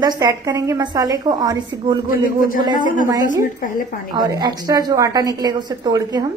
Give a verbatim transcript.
बस सेट करेंगे मसाले को और इसे गोल गोल गोल गोल ऐसे घुमाएंगे पहले पानी और एक्स्ट्रा जो आटा निकलेगा उसे तोड़ के हम